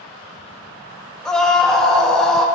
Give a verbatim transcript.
(no speech)